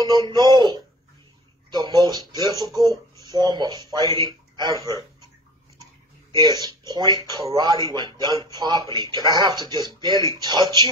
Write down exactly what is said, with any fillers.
no, no. The most difficult form of fighting ever is point karate when done properly. Can I have to just barely touch you?